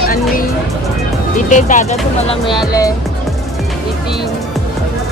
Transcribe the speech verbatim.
आणि इथे दादा तुम्हाला मिळालंय. नितीन